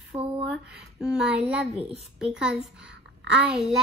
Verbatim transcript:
for my lovies because I like